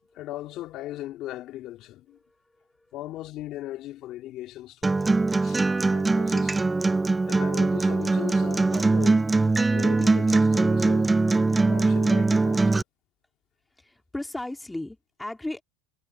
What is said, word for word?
That also ties into agriculture. Farmers need energy for irrigation, storage, and seasonal crops. Reliable solutions are often more expensive than option like gas. Precisely. Agri